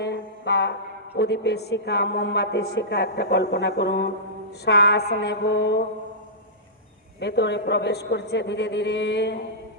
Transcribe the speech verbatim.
বা প্রদীপের শিখা, মোমবাতির শিখা একটা কল্পনা করুন। শ্বাস নেব, ভেতরে প্রবেশ করছে ধীরে ধীরে।